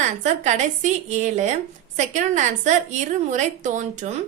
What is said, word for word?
Answer கடைசி ஏழு. Second answer இருமுறை தோன்றும்.